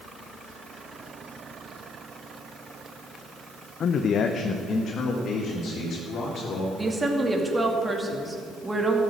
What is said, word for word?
Under the action of internal agencies, rocks of all... The assembly of twelve persons, were it only